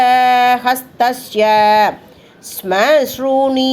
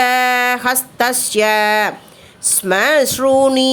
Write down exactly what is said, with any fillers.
हस्तस्य स्मश्रूणि